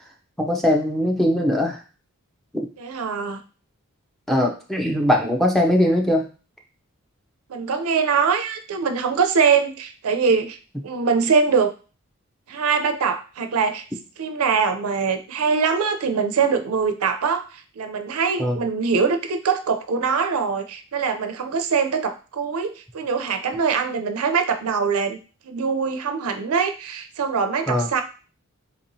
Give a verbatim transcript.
Không có xem mấy phim đó nữa. Vậy hả? Ờ, bạn cũng có xem mấy phim đó chưa? Mình có nghe nói á, chứ mình không có xem. Tại vì ừ, mình xem được hai ba tập, hoặc là phim nào mà hay lắm á thì mình xem được mười tập á là mình thấy Ờ, mình hiểu được cái, cái kết cục của nó rồi, nên là mình không có xem tới tập cuối. Ví dụ Hạ cánh nơi Anh thì mình thấy mấy tập đầu là vui hóm hỉnh ấy, xong rồi mấy tập ờ. sau